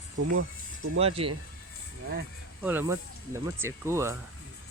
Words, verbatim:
cô mua cô mua chị ô là mất là mất trẻ cũ à.